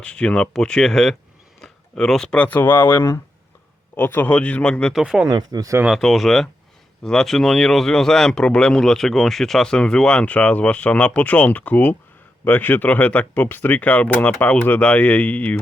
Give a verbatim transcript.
Patrzcie, na pociechę rozpracowałem, o co chodzi z magnetofonem w tym Senatorze. Znaczy, no nie rozwiązałem problemu, dlaczego on się czasem wyłącza, zwłaszcza na początku, bo jak się trochę tak popstryka albo na pauzę daje i